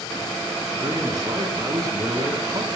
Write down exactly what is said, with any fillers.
Brilliant stuff. That was really helpful.